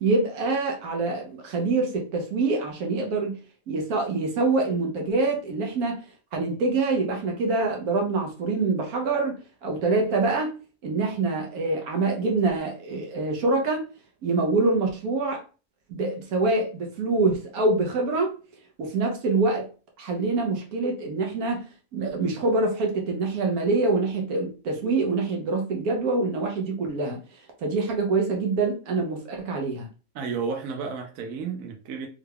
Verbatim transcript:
يبقى على خبير في التسويق عشان يقدر يسوق المنتجات اللي احنا هننتجها. يبقى احنا كده ضربنا عصفورين بحجر او ثلاثه بقى، ان احنا جبنا شركاء يمولوا المشروع سواء بفلوس او بخبره، وفي نفس الوقت حلينا مشكله ان احنا مش خبره في حته الناحيه الماليه وناحيه التسويق وناحيه دراسه الجدوى والنواحي دي كلها. فدي حاجه كويسه جدا انا موافقاك عليها. ايوه، واحنا بقى محتاجين نبتدي